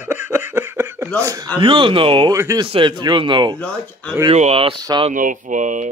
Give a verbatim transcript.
Like you know, he said, no, you know, like you are son of... Uh,